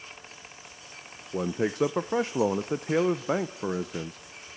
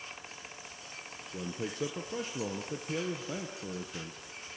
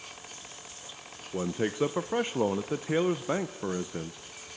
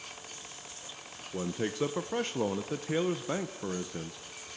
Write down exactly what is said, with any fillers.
One takes up a fresh loan at the tailor's bank, for instance.